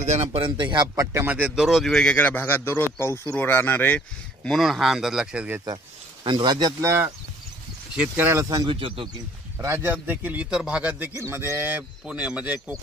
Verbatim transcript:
जणांपर्यंत ह्या पट्ट्यामध्ये दररोज वेगवेगळ्या भागात दररोज पाऊस सुरू राहणार आहे, म्हणून हा अंदाज लक्षात घ्यायचा। आणि राज्यातल्या शेतकऱ्याला सांगू इच्छितो की राज्यात देखील इतर भागात देखील मध्ये पुणे मध्ये